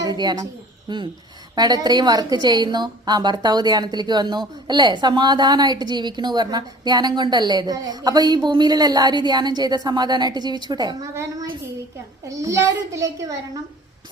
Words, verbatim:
ധ്യാനം മേഡം ഇത്രയും വർക്ക് ചെയ്യുന്നു, ആ ഭർത്താവ് ധ്യാനത്തിലേക്ക് വന്നു അല്ലേ, സമാധാനമായിട്ട് ജീവിക്കണു പറഞ്ഞ ധ്യാനം കൊണ്ടല്ലേ ഇത്. അപ്പൊ ഈ ഭൂമിയിലുള്ള എല്ലാവരും ധ്യാനം ചെയ്ത സമാധാനമായിട്ട് ജീവിച്ചൂടെ? സമാധാനമായി ജീവിക്കാം, എല്ലാവരും ഇതിലേക്ക് വരണം.